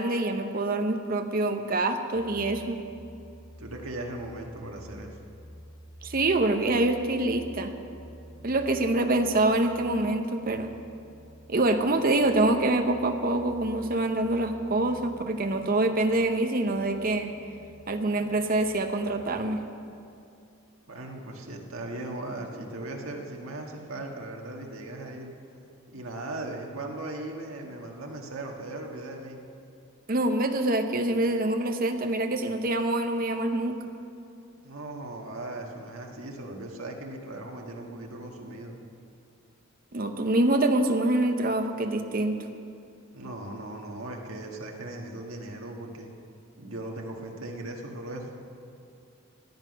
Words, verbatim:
y ya me puedo dar mis propios gastos y eso. ¿Tú crees que ya es el momento para hacer eso? Sí, yo creo que ya yo estoy lista. Es lo que siempre he pensado en este momento, pero igual, como te digo, tengo que ver poco a poco cómo se van dando las cosas, porque no todo depende de mí, sino de que alguna empresa decida contratarme. Bueno, pues si está bien, Omar, si te voy a hacer, si me hace falta, la verdad, que llegas ahí. Y nada, de vez en cuando ahí me, me mandas mensajes, no te vayas a olvidar de mí. No, hombre, tú sabes que yo siempre te tengo presente. Mira que si no te llamo hoy, no me llamas nunca. No, ah, eso no es así, solo que sabes que mi trabajo me tiene un poquito consumido. No, tú mismo te consumes en el trabajo, que es distinto. No, no, no, es que sabes que necesito dinero porque yo no tengo fuente de ingresos, solo eso.